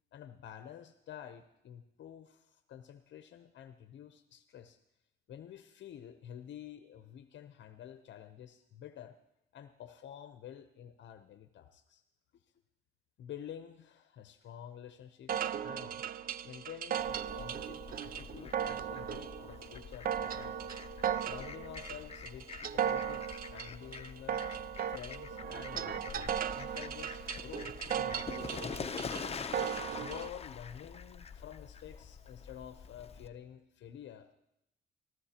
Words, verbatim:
And a balanced diet improve concentration and reduce stress. When we feel healthy, we can handle challenges better and perform well in our daily tasks. Building a strong relationships and maintaining a positive attitude is essential for future success. Surrounding ourselves with supportive family members, friends, and loved ones encourages growth and happiness. So, learning from mistakes instead of uh, fearing failure